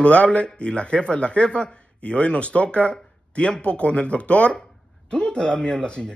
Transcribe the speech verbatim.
saludable y la jefa es la jefa y hoy nos toca tiempo con el doctor. ¿Tú no te da miedo la silla?